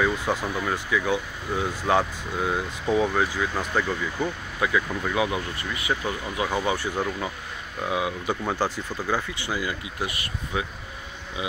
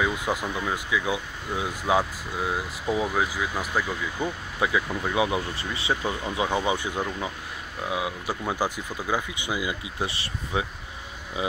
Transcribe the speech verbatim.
Województwa sandomierskiego z lat, z połowy dziewiętnastego wieku. Tak jak on wyglądał rzeczywiście, to on zachował się zarówno w dokumentacji fotograficznej, jak i też w